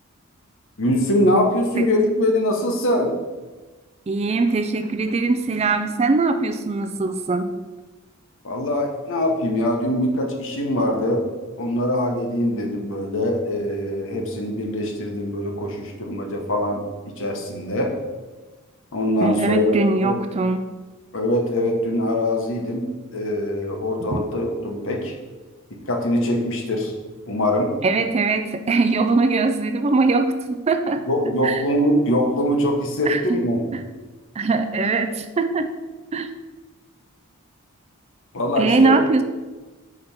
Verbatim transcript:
Gülsüm ne yapıyorsun? Görüşmeli nasılsın? İyiyim, teşekkür ederim Selami. Sen ne yapıyorsun, nasılsın? Vallahi ne yapayım ya dün birkaç işim vardı. Onları halledeyim dedim böyle. Ee, hepsini birleştirdim böyle koşuşturmaca falan içerisinde. Ondan Evet, sonra dün yoktun. evet evet dün araziydim. Ee, ortalıkta yoktum pek. Dikkatini çekmiştir umarım. Evet, evet, yolunu gözledim ama yoktun. Yok, yokluğumu, yokluğumu çok hissettim mi? Evet. Vallahi E ne işte yapıyorsun?